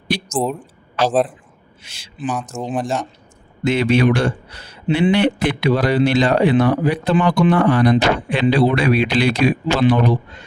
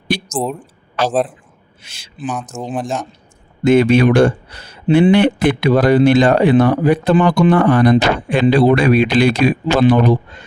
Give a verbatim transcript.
ഇപ്പോൾ അവർ മാത്രവുമല്ല, ദേവിയോട് നിന്നെ തെറ്റു പറയുന്നില്ല എന്ന് വ്യക്തമാക്കുന്ന ആനന്ദ് എൻ്റെ കൂടെ വീട്ടിലേക്ക് വന്നോളൂ.